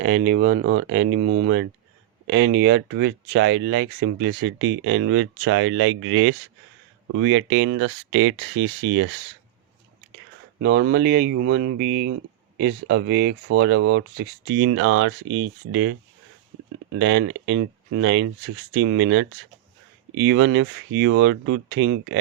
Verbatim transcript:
anyone or any movement, and yet with childlike simplicity and with childlike grace we attain the state C C S. Normally, a human being is awake for about sixteen hours each day, then in nine hundred sixty minutes. Even if he were to think